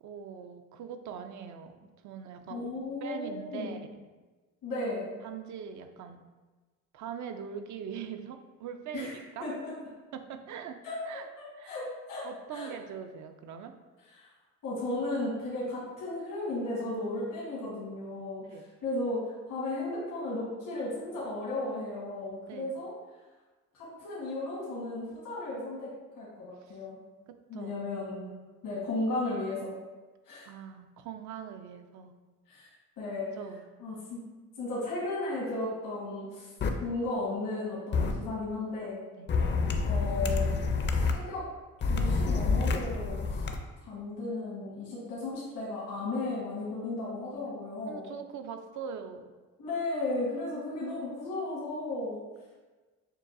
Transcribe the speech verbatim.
오, 그것도 아니에요. 저는 약간 오, 올빼미인데, 네. 단지 약간 밤에 놀기 위해서? 올빼미일까? 어떤 게 좋으세요, 그러면? 어, 저는 되게 같은 흐름인데 저도 올빼미거든요. 네, 그래서 밤에 핸드폰을 놓기를 진짜 어려워해요. 네, 그래서 같은 이유로 저는 후자를 선택할 것 같아요. 그쵸. 왜냐면, 네, 건강을 위해서. 아, 건강을 위해서. 네. 그쵸. 아, 진, 진짜 최근에 들었던 근거 없는 어떤 기사긴 한데, 네. 어, 새벽 두 시 넘어도 잠드는 이십 대, 삼십 대가 암에 많이 걸린다고 어, 하더라고요. 저도 그거 봤어요. 네, 그래서 그게 너무 무서워서,